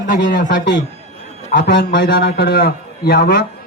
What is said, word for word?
घेण्यासाठी आपण मैदानाकडे यावं।